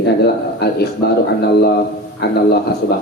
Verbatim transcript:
adalah al-ikhbaru anallah anallah subhanahu